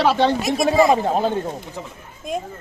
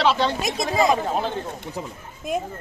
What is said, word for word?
বাদ আমি দিন করে পাবি না অনলাইনে করো বুঝছো বলো